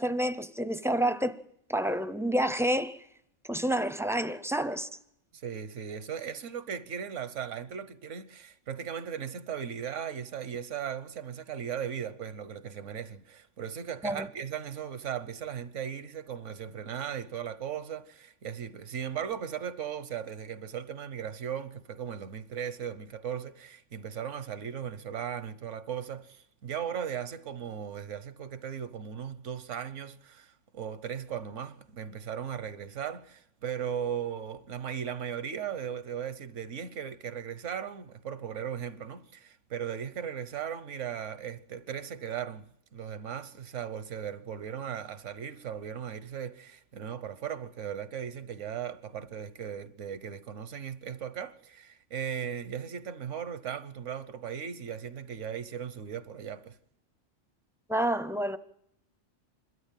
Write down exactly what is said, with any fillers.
hacerme, pues tienes que ahorrarte para un viaje pues una vez al año, ¿sabes? Sí, sí, eso, eso es lo que quieren, la, o sea, la gente lo que quiere es prácticamente tener esa estabilidad y esa, y esa, ¿cómo se llama? Esa calidad de vida, pues, lo que, lo que se merecen. Por eso es que acá Claro. empiezan eso, o sea, empieza la gente a irse como desenfrenada y toda la cosa, y así, pues. Sin embargo, a pesar de todo, o sea, desde que empezó el tema de migración, que fue como el dos mil trece, dos mil catorce, y empezaron a salir los venezolanos y toda la cosa, ya ahora de hace como, desde hace, ¿qué te digo? Como unos dos años o tres cuando más, empezaron a regresar. Pero la, ma- y la mayoría, debo- te voy a decir, de diez que, que regresaron, es por poner un ejemplo, ¿no? Pero de diez que regresaron, mira, este, tres se quedaron. Los demás, o sea, vol- se ver- volvieron a, a salir, o sea, volvieron a irse de nuevo para afuera, porque de verdad que dicen que ya, aparte de que, de que desconocen est- esto acá, eh, ya se sienten mejor, están acostumbrados a otro país y ya sienten que ya hicieron su vida por allá, pues. Ah, bueno.